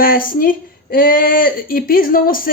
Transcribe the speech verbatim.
весні і пізно восени.